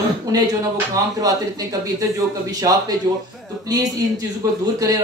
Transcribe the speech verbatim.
उन्हें जो ना वो काम करवाते रहते हैं, कभी इधर जो कभी शॉप पे जो, तो प्लीज़ इन चीज़ों को दूर करें।